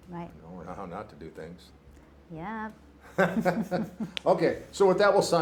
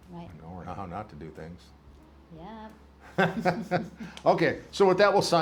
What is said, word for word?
Right. I know how not to do things. Yeah. Okay, so with that, we'll sign.